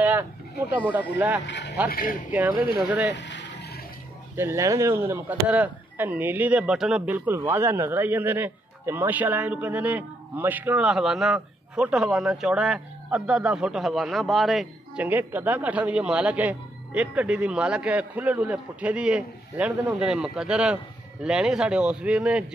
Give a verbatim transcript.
मोटा मोटा गुला हर चीज़ कैमरे की नज़र है तो लैने देने होंगे मुकद्दर नीली दे बटन बिल्कुल वाज़ह नज़र आई जाते हैं तो माशाअल्लाह इहनूं कहंदे ने मशकां वाला हवाना फुट हवाना चौड़ा है अद्धा अद्धा फुट हवाना बाहर है चंगे कदा काठा की मालक है एक गड्डी की मालक है खुले डुले पुठे दी है लैने देने होंगे मुकद्दर लैने साढ़े उस वीर ने